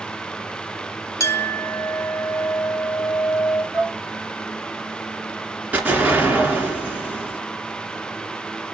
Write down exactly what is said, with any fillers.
(no speech)